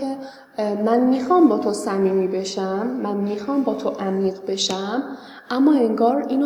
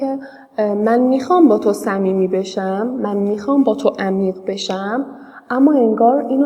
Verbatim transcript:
من میخوام با تو صمیمی بشم، من میخوام با تو عمیق بشم، اما انگار اینو